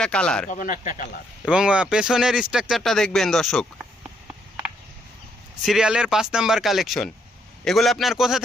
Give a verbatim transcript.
একটা কালার একটা কালার এবং পেছনের স্ট্রাকচারটা দেখবেন দর্শক, সিরিয়ালের পাঁচ নাম্বার কালেকশন। এগুলো আপনার কোথা